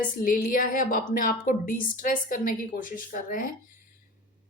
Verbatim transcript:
ले लिया है, अब अपने आप को डिस्ट्रेस करने की कोशिश कर रहे हैं।